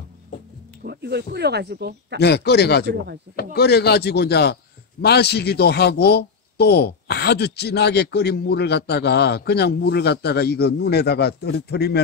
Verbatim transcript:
이걸 끓여가지고. 네, 끓여가지고. 끓여가지고. 끓여가지고 이제 마시기도 하고 또 아주 진하게 끓인 물을 갖다가 그냥 물을 갖다가 이거 눈에다가 떨어뜨리면